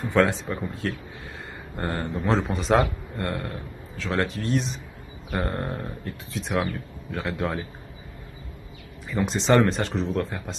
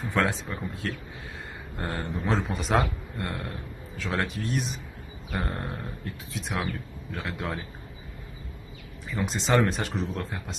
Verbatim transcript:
Voilà, c'est pas compliqué. Euh, donc moi je pense à ça, euh, je relativise euh, et tout de suite ça va mieux, j'arrête de râler. Et donc c'est ça le message que je voudrais faire passer.